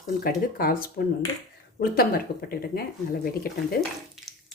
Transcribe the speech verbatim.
Spoon கடுகு, கால் spoon வந்து உளுத்தம்பருப்பு போட்டுக்கிடுங்க. நல்லா வெடிக்கட்டும்.